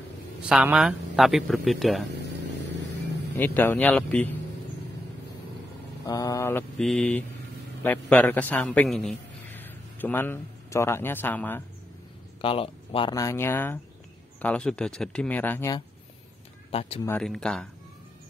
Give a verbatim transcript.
sama tapi berbeda. Ini daunnya lebih uh, lebih lebar ke samping ini, cuman coraknya sama. Kalau warnanya, kalau sudah jadi merahnya tajam marinka.